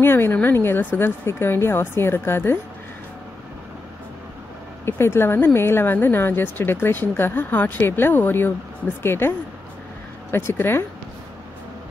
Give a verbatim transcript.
கம்மியாக வேணும்னா நீங்கள் இதில் சுகர் சேர்க்க வேண்டிய அவசியம் இருக்காது. இப்போ இதில் வந்து மேலே வந்து நான் ஜஸ்ட் டெக்கரேஷனுக்காக ஹார்ட் ஷேப்பில் ஓரியோ பிஸ்கெட்டை வச்சுக்கிறேன்.